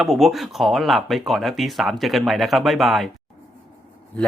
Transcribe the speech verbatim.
ผมขอหลับไปก่อนนะตีสามเจอกันใหม่นะครับบ๊ายบาย